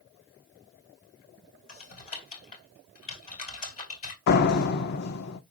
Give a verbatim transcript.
(no speech)